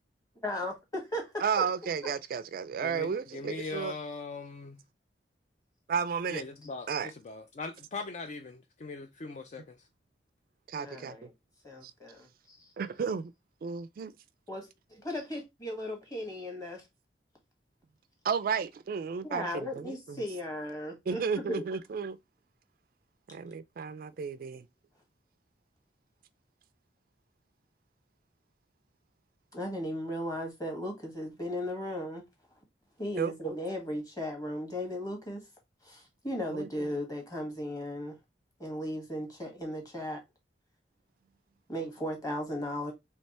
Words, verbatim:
No. Oh, okay, gotcha, gotcha, gotcha. All right, we'll give me sure. um five more minutes. Yeah, just about. All right. Just about. Not, probably not even. Just give me a few more seconds. Copy, right. copy. Sounds good. mm-hmm. Well, put a your little penny in the. Oh right. Mm-hmm. Yeah, let me see her. Let me find my baby. I didn't even realize that Lucas has been in the room. He nope. is in every chat room. David Lucas, you know the dude that comes in and leaves in cha- in the chat. Make four thousand dollars.